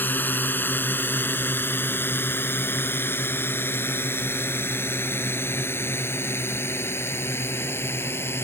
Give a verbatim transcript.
(no speech)